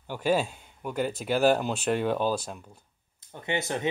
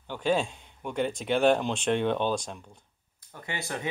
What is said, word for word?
Okay, we'll get it together and we'll show you it all assembled. Okay, so here